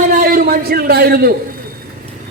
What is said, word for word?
ഒരു മനുഷ്യനുണ്ടായിരുന്നു.